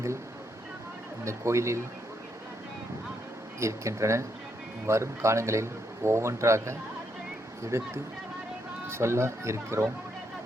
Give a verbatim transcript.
இந்த கோயிலில் இருக்கின்றன. வரும் காலங்களில் ஒவ்வொன்றாக எடுத்து சொல்ல இருக்கிறோம்.